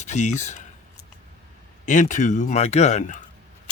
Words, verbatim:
piece into my gun.